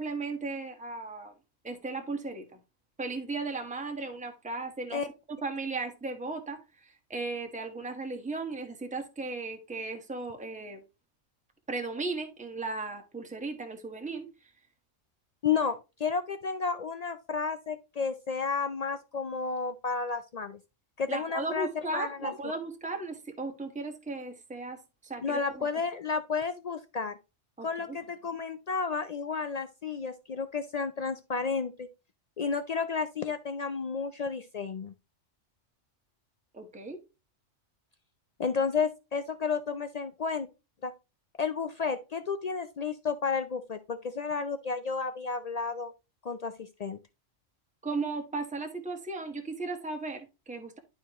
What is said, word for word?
Simplemente ah, esté la pulserita. Feliz Día de la Madre, una frase, no sé si Eh, tu familia es devota eh, de alguna religión y necesitas que, que eso eh, predomine en la pulserita, en el souvenir. no, quiero que tenga una frase que sea más como para las madres. Que tenga ¿La una puedo frase buscar? para ¿La las puedo madres. buscar? Necesi- ¿O tú quieres que seas, o sea, No, quieres la que... puede, la puedes buscar. Ok. Con lo que te comentaba, igual las sillas quiero que sean transparentes y no quiero que la silla tenga mucho diseño. Ok. Entonces, eso que lo tomes en cuenta. El buffet, ¿qué tú tienes listo para el buffet? Porque eso era algo que ya yo había hablado con tu asistente. Como pasa la situación, yo quisiera saber que justa-